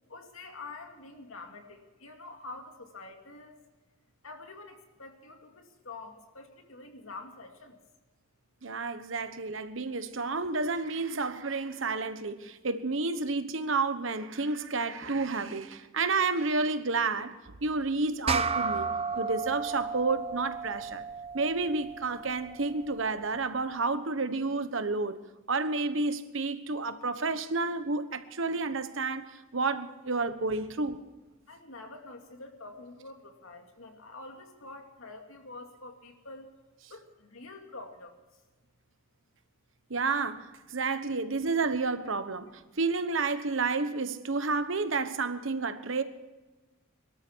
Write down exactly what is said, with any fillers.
or say I am being dramatic. You know how the society is. Everyone expect you to be strong, especially during exam sessions. Yeah, exactly. Like being strong doesn't mean suffering silently. It means reaching out when things get too heavy. And I am really glad you reached out to me. You deserve support, not pressure. Maybe we ca- can think together about how to reduce the load, or maybe speak to a professional who actually understand what you are going through. I never considered talking to a professional. I always thought therapy was for people with real problems. Yeah, exactly. This is a real problem. Feeling like life is too heavy, that's something a trait.